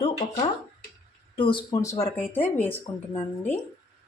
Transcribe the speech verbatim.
Salt ఒక two spoons వరకు అయితే వేసుకుంటున్నానండి.